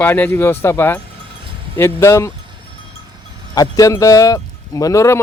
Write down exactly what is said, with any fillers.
पाण्याची व्यवस्था पहा, एकदम अत्यंत मनोरम